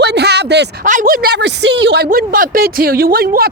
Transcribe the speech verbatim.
wouldn't have this. I would never see you. I wouldn't bump into you. You wouldn't walk